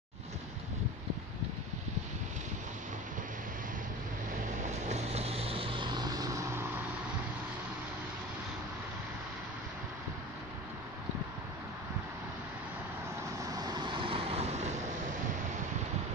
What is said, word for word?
(no speech)